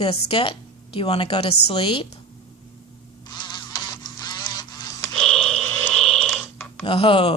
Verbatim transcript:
Biscuit, do you want to go to sleep? Oh.